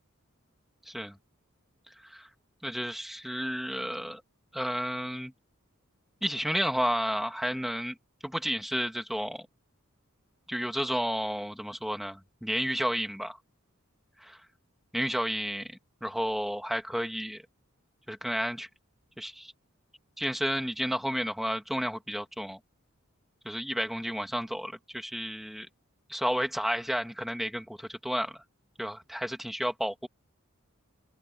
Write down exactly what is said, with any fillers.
是，那就是嗯，一起训练的话，还能就不仅是这种，就有这种怎么说呢，鲶鱼效应吧，鲶鱼效应，然后还可以就是更安全，就是健身你健到后面的话，重量会比较重，就是一百公斤往上走了，就是稍微砸一下，你可能哪根骨头就断了，就还是挺需要保护。